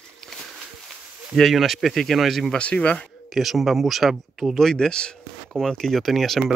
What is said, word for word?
Y hay una especie que no es invasiva, que es un bambú sabtudoides, como el que yo tenía sembrado